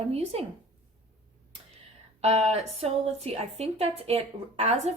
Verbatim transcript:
I'm using. Uh, so let's see, I think that's it. As of